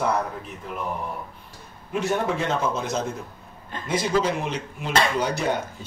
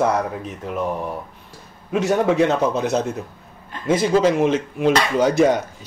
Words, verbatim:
besar gitu loh. Lu di sana bagian apa pada saat itu? Ini sih gue pengen ngulik ngulik lu aja.